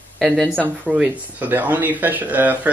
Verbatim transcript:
and then some fruits. So the only fresh, uh, fresh